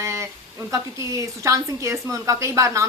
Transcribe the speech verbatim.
उनका, क्योंकि सुशांत सिंह केस में उनका कई बार नाम